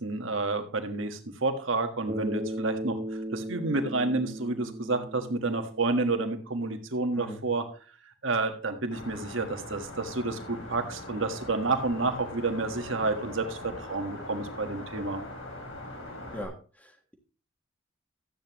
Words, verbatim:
äh, bei dem nächsten Vortrag. Und wenn du jetzt vielleicht noch das Üben mit reinnimmst, so wie du's gesagt hast, mit deiner Freundin oder mit Kommilitonen Mhm. davor, äh, dann bin ich mir sicher, dass das dass du das gut packst und dass du dann nach und nach auch wieder mehr Sicherheit und Selbstvertrauen bekommst bei dem Thema. Ja.